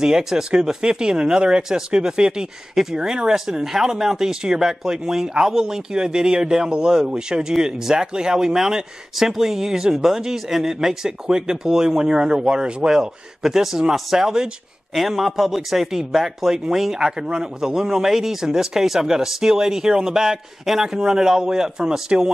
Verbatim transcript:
the X S Scuba fifty and another X S Scuba fifty. If you're interested in how to mount these to your backplate and wing, I will link you a video down below. We showed you exactly how we mount it, simply using bungees, and it makes it quick deploy when you're underwater as well. But this is my salvage and my public safety backplate and wing. I can run it with aluminum eighties. In this case, I've got a steel eighty here on the back, and I can run it all the way up from a steel one